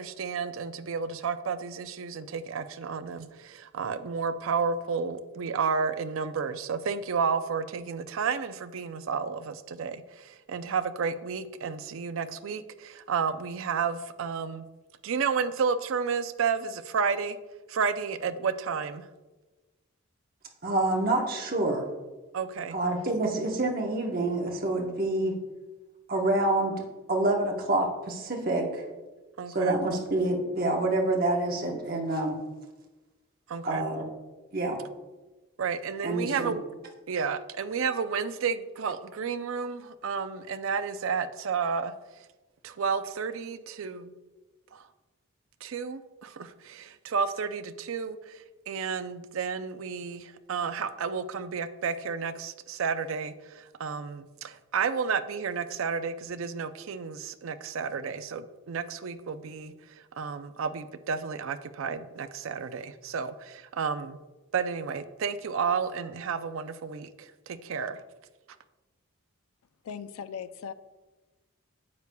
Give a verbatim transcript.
understand and to be able to talk about these issues and take action on them, uh, more powerful we are in numbers. So thank you all for taking the time and for being with all of us today. And have a great week, and see you next week. Uh, we have, um, do you know when Philip's room is, Bev? Is it Friday? Friday at what time? Uh, I'm not sure. Okay. Uh, I think it's, it's in the evening, so it'd be around eleven o'clock Pacific. Okay. So that must be, yeah, whatever that is. And, and um, okay. Uh, yeah. Right, and then and we have a yeah, and we have a Wednesday called Green Room, um, and that is at uh, twelve thirty to two, twelve thirty to two, and then we uh, I will come back back here next Saturday. Um, I will not be here next Saturday because it is No Kings next Saturday. So next week will be um, I'll be definitely occupied next Saturday. So. Um, But anyway, thank you all and have a wonderful week. Take care. Thanks, Alexa.